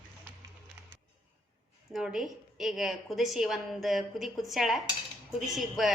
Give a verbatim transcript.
ನೋಡಿ ಈಗ ಕುದಿಸಿ ಒಂದು ಕುದಿ ಕುದಿಸ್ಯಾಳ ಕುದಿಸಿ ಬ